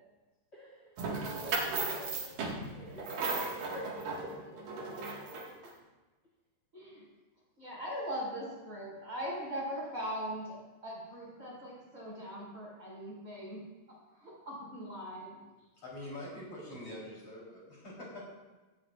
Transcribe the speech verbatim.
Yeah, I love this group. I've never found a group that's like so down for anything online. I mean, you might be pushing the edges there, but